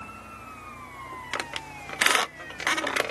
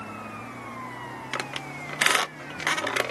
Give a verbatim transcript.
(no speech)